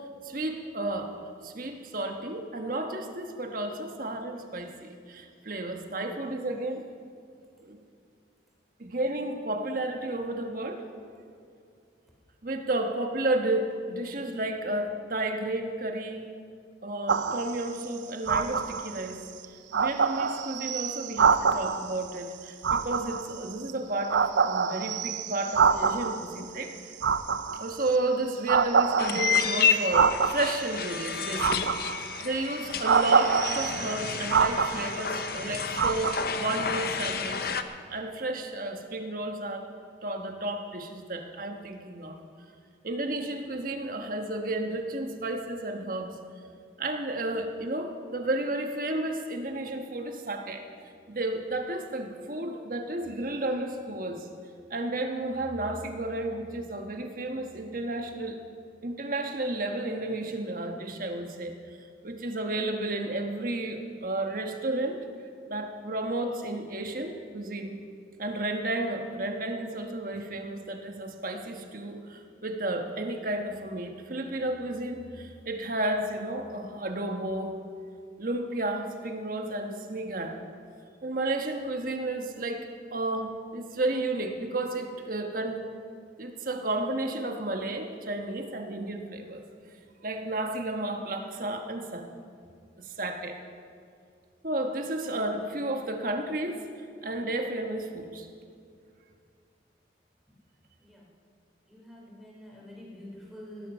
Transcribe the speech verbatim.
Sweet, uh, sweet, salty, and not just this, but also sour and spicy flavors. Thai food is again gaining popularity over the world with uh, popular di- dishes like uh, Thai green curry, uh, tom yum soup, and mango sticky rice. Vietnamese cuisine also we have to talk about it because it's uh, this is a part of um, very big part of Asian cuisine, right? So this Vietnamese cuisine is known for fresh ingredients basically. They use a lot of herbs and light flavors like soap, one-meat sandwich, and fresh uh, spring rolls are to- the top dishes that I'm thinking of. Indonesian cuisine uh, has again rich in spices and herbs, and uh, you know the very very famous Indonesian food is satay. They, that is the food that is grilled on the skewers, and then you have nasi goreng, which is a very famous international international level Indonesian uh, dish, I would say, which is available in every uh, restaurant that promotes in Asian cuisine. And rendang, rendang is also very famous. That is a spicy stew with uh, any kind of a meat. Filipino cuisine, it has you know uh, adobo, lumpia, spring rolls, and sinigang. And Malaysian cuisine is like uh, it's very unique because it uh, con- it's a combination of Malay, Chinese, and Indian flavors like nasi lemak, laksa, and sa- satay. So this is a few of the countries and their famous foods. Yeah, you have given a very beautiful